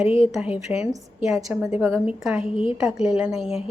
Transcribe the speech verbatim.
येत आहे फ्रेंड्स. याच्यामध्ये बघा मी काहीही टाकलेलं नाही आहे.